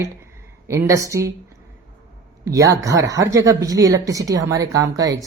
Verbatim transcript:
industry या घर, हर जगह बिजली इलेक्ट्रिसिटी हमारे काम का एक